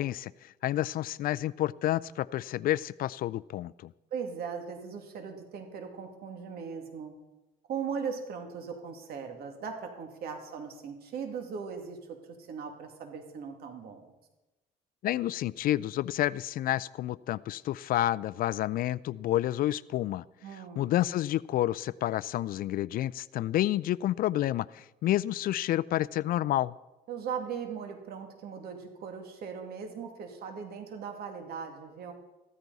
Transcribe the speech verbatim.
ainda são sinais importantes para perceber se passou do ponto. Pois é, às vezes o cheiro de tempero confunde mesmo. Com molhos prontos ou conservas, dá para confiar só nos sentidos ou existe outro sinal para saber se não estão bons? Além dos sentidos, observe sinais como tampa estufada, vazamento, bolhas ou espuma. Hum, Mudanças de cor ou separação dos ingredientes também indicam um problema, mesmo se o cheiro parecer normal. eu já abri molho pronto que mudou de cor ou cheiro mesmo fechado e dentro da validade, viu?